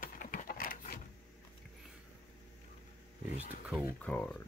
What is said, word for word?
Here's the code card.